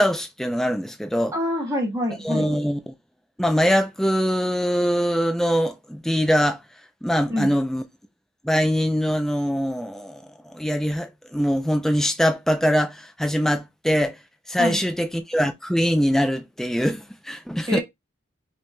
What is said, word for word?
ハウスっていうのがあるんですけど、ああ、はいはいあはい。のまあ、麻薬のディーラー、まあ、うん。あの、売人のあの、やりは、もう本当に下っ端から始まって、最はい。終的にはクイーンになるっていう、